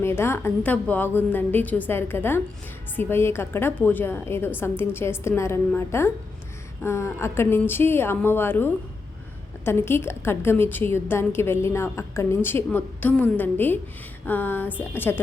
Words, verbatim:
మీద అంత బాగుందండి. చూశారు కదా, శివయ్యకి అక్కడ పూజ ఏదో సంథింగ్ చేస్తున్నారనమాట. అక్కడి నుంచి అమ్మవారు తనకి ఖడ్గం ఇచ్చి యుద్ధానికి వెళ్ళిన అక్కడి నుంచి మొత్తం ఉందండి. ఛత్ర